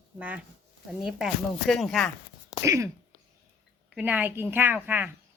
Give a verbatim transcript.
มาวันนี้แปดโมงครึ่งค่ะ คุณนายกินข้าวค่ะ